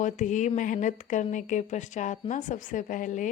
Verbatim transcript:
बहुत ही मेहनत करने के पश्चात ना सबसे पहले